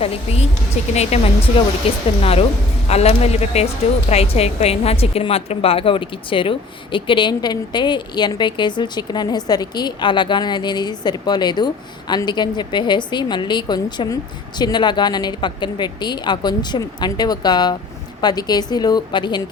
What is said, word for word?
కలిపి చికెన్ అయితే మంచిగా ఉడికిస్తున్నారు. అల్లం వెల్లుల్లి పేస్ట్ ఫ్రై చేయకపోయినా చికెన్ మాత్రం బాగా ఉడికిచ్చారు. ఇక్కడ ఏంటంటే ఎనభై కేజీలు చికెన్ అనేసరికి ఆ లగాన్ అనేది సరిపోలేదు. అందుకని చెప్పేసి మళ్ళీ కొంచెం చిన్న లగాన్ అనేది పక్కన పెట్టి ఆ కొంచెం అంటే ఒక పది కేజీలు పదిహేను